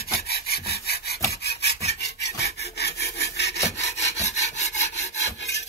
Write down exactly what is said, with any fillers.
(no speech)